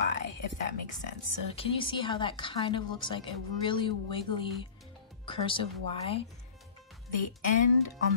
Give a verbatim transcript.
eye, if that makes sense. So can you see how that kind of looks like a really wiggly cursive Y? The end on